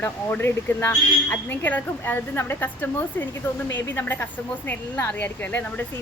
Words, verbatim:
order എടുക്കുന്ന അതിനൊക്കെ എല്ലാവർക്കും അതായത് നമ്മുടെ കസ്റ്റമേഴ്സ് എനിക്ക് തോന്നുന്നു മേ ബി നമ്മുടെ കസ്റ്റമേഴ്സിനെ എല്ലാം അറിയാമായിരിക്കും അല്ലേ നമ്മുടെ